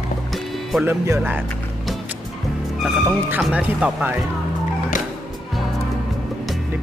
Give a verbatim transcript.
คนเริ่มเยอะแล้วแต่ก็ต้องทำหน้าที่ต่อไป